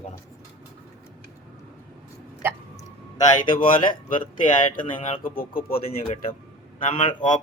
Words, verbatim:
ഇതുപോലെ വൃത്തിയായിട്ട് നിങ്ങൾക്ക് ബുക്ക് പൊതിഞ്ഞ് കിട്ടും. നമ്മൾ